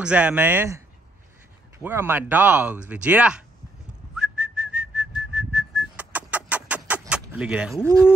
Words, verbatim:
Where's that, man? Where are my dogs? Vegeta? Look at that. Ooh.